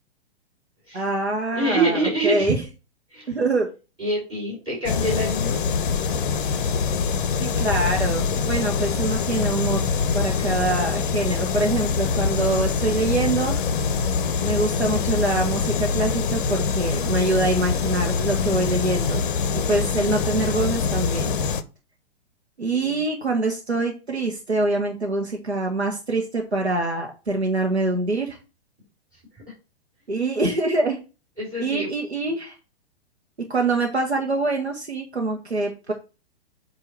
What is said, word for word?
Ah, okey. ¿Y a ti te cambia el ánimo? Sí, claro. Bueno, pues uno tiene un mood para cada género. Por ejemplo, cuando estoy leyendo, me gusta mucho la música clásica porque me ayuda a imaginar lo que voy leyendo. Y pues el no tener voces también. Y cuando estoy triste, obviamente música más triste para terminarme de hundir. Y, Eso y, sí, y, y, y cuando me pasa algo bueno, sí, como que pues